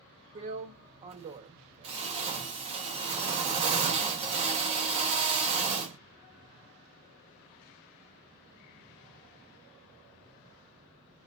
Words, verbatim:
Grill on door.